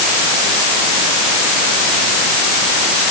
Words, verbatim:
(no speech)